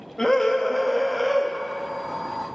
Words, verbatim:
(no speech)